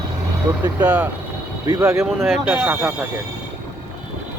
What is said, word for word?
প্রত্যেকটা বিভাগে মনে হয় একটা শাখা থাকে।